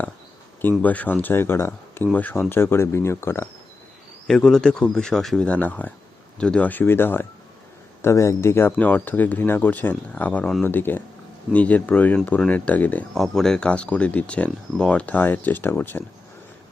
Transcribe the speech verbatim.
কিংবা সঞ্চয় করা কিংবা সঞ্চয় করে বিনিয়োগ করা, এগুলোতে খুব বেশি অসুবিধা না হয়। যদি অসুবিধা হয় তবে একদিকে আপনি অর্থকে ঘৃণা করছেন, আবার অন্যদিকে নিজের প্রয়োজন পূরণের তাগিদে অপরের কাজ করে দিচ্ছেন বা অর্থ আয়ের চেষ্টা করছেন।